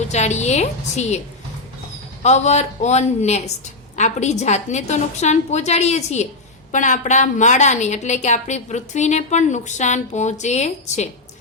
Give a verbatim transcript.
પહોંચાડીએ છીએ. અવર on nest, આપણી જાતને તો નુકસાન પહોંચાડીએ છીએ પણ આપણા માળાને એટલે કે આપણી પૃથ્વીને પણ નુકસાન પહોંચે છે.